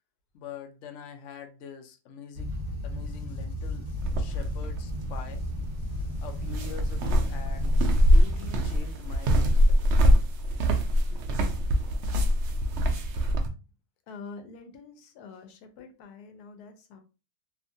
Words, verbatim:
But then I had this amazing, amazing lentil shepherd's pie a few years ago, and it totally changed my perspective. Uh, lentils, uh, shepherd pie. Now that's some.